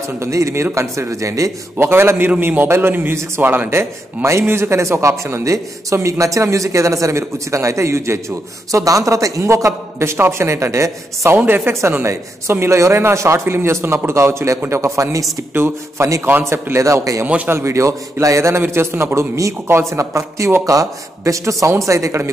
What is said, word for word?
ఉంటుంది, ఇది మీరు కన్సిడర్ చేయండి. ఒకవేళ మీరు మీ మొబైల్లోని మ్యూజిక్స్ వాడాలంటే మై మ్యూజిక్ అనేసి ఒక ఆప్షన్ ఉంది. సో మీకు నచ్చిన మ్యూజిక్ ఏదైనా సరే మీరు ఉచితంగా అయితే యూజ్ చేయొచ్చు. సో దాని తర్వాత ఇంకొక బెస్ట్ ఆప్షన్ ఏంటంటే సౌండ్ ఎఫెక్ట్స్ అని ఉన్నాయి. సో మీలో ఎవరైనా షార్ట్ ఫిల్మ్ చేస్తున్నప్పుడు కావచ్చు, లేకుంటే ఒక ఫన్నీ స్క్రిప్ట్, ఫన్నీ కాన్సెప్ట్, లేదా ఒక ఎమోషనల్ వీడియో ఇలా ఏదైనా మీరు చేస్తున్నప్పుడు మీకు కావాల్సిన ప్రతి ఒక్క బెస్ట్ సౌండ్స్ అయితే ఇక్కడ